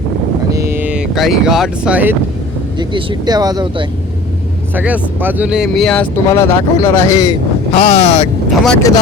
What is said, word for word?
आणि काही गार्ड्स आहेत जे की शिट्ट्या वाजवत आहे. सगळ्याच बाजूने मी आज तुम्हाला दाखवणार आहे हा धमाकेदार